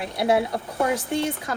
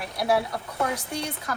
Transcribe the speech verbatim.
And then, of course, these come